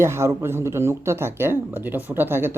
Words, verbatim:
হাড় উপরে যখন দুটো নুক্তা থাকে বা দুটো ফোঁটা থাকে